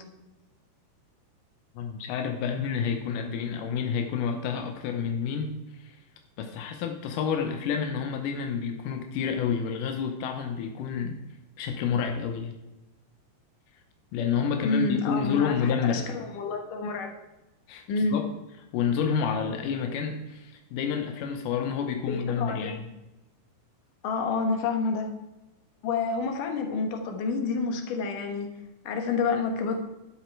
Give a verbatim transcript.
أنا مش عارف بقى مين هيكون قد مين او مين هيكون وقتها اكتر من مين. بس حسب تصور الافلام ان هما دايما بيكونوا كتير قوي، والغزو بتاعهم بيكون بشكل مرعب قوي يعني. لان هما كمان امم بيكون اه انا نزولهم عارفه حتى مدمر. اشكالهم والله كان مرعب. امم بالظبط. ونزولهم على اي مكان دايما الافلام مصوره ان هو بيكون بيضحكوا مدمر عليه. يعني. اه اه انا فاهمه ده. وهما فعلا هيبقوا متقدمين، دي المشكله يعني. عارف انت بقى المركبات